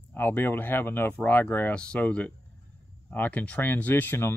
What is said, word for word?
I'll be able to have enough ryegrass so that I can transition them